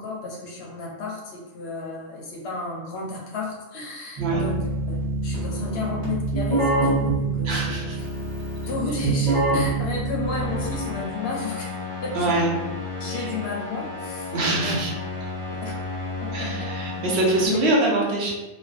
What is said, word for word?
encore parce que je suis en appart et que euh, et c'est pas un grand appart. Ouais. Donc, euh, je suis dans cent quarante mètres carrés, c'est pas beaucoup. Donc, déjà, rien que moi et mon fils, on a du mal. Donc, Ouais. j'ai du mal, moi. Mais ça te fait sourire d'avoir tes, ch-